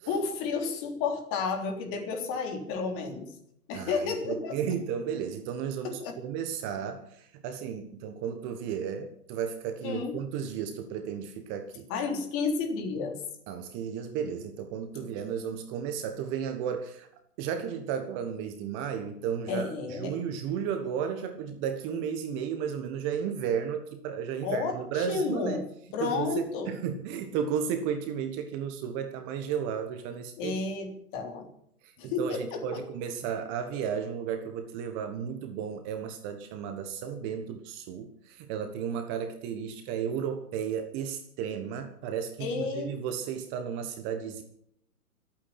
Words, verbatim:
Um frio suportável que dê para eu sair, pelo menos. Ah, então, então, beleza. Então, nós vamos começar assim. Então, quando tu vier, tu vai ficar aqui. Hum. Quantos dias tu pretende ficar aqui? Ai, uns quinze dias. Ah, uns quinze dias, beleza. Então, quando tu vier, nós vamos começar. Tu vem agora. Já que a gente tá agora no mês de maio, então já É, junho, julho agora, já daqui um mês e meio, mais ou menos, já é inverno aqui, pra, já é inverno no Brasil, né? ótimo. Então, conse- Pronto. então, consequentemente, aqui no sul vai estar mais gelado já nesse período. Eita. Então a gente pode começar a viagem. Um lugar que eu vou te levar muito bom é uma cidade chamada São Bento do Sul. Ela tem uma característica europeia extrema. Parece que inclusive E você está numa cidade